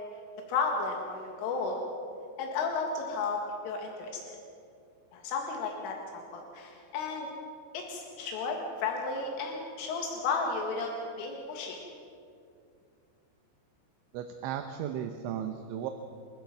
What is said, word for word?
the problem or your goal, and I'd love to help if you're interested. Yeah, something like that example. And it's short, friendly, and shows value without being pushy. That actually sounds doable.